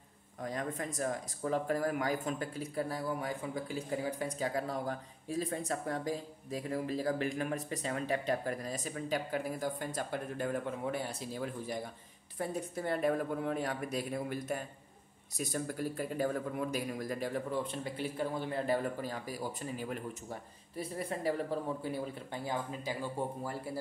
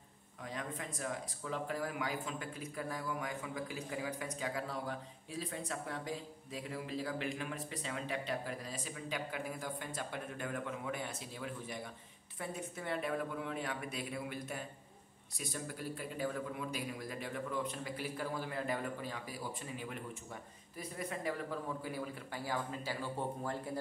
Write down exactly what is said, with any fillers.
यहाँ पे friends scroll up करने के बाद माई फोन पे क्लिक करना होगा। माई फोन पे क्लिक करने के बाद फ्रेंड्स क्या करना होगा, इसलिए फ्रेंड्स आपको यहाँ पे देखने को मिलेगा बिल्ड नंबर, इस पे सेवन टैप टैप कर देना है। ऐसे अपन टैप कर देंगे तो फ्रेंड्स आपका जो डेवलपर मोड है यहाँ से इनेबल हो जाएगा। तो फ्रेंड्स देख सकते हैं मेरा डेवलपर मोड यहाँ पे देखने को मिलता है। सिस्टम पे क्लिक करके डेवलपर मोड देखने को मिलता है। डेवलपर ऑप्शन पे क्लिक करूँगा तो मेरा डेवलपर यहाँ पे ऑप्शन इनेबल हो चुका है। तो इस तरह से फ्रेंड डेवलपर मोड को इनेबल कर पाएंगे आप अपने टेक्नोपॉप मोबाइल के अंदर।